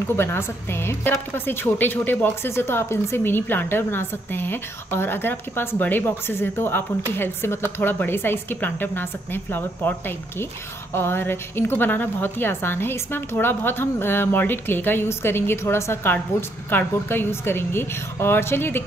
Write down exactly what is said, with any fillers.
इनको बना सकते हैं। अगर आपके पास ये छोटे छोटे बॉक्सेस है तो आप इनसे मिनी प्लांटर बना सकते हैं, और अगर आपके पास बड़े बॉक्सेस हैं तो आप उनकी हेल्प से मतलब थोड़ा बड़े साइज़ के प्लांटर बना सकते हैं, फ्लावर पॉट टाइप के। और इनको बनाना बहुत ही आसान है। इसमें हम थोड़ा बहुत हम मोल्डेड क्ले का यूज़ करेंगे, थोड़ा सा कार्डबोर्ड कार्डबोर्ड का यूज़ करेंगे। और चलिए